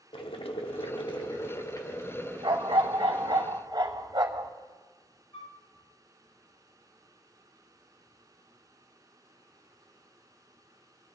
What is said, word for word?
(no speech)